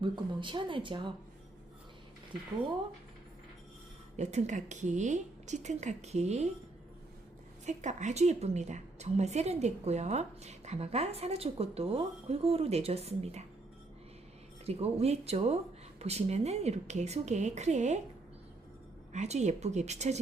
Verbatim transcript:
물구멍 시원하죠? 그리고 옅은 카키, 짙은 카키 색감 아주 예쁩니다. 정말 세련됐고요. 가마가 산화초코도 골고루 내줬습니다. 그리고 위에 쪽 보시면은 이렇게 속에 크랙 아주 예쁘게 비춰진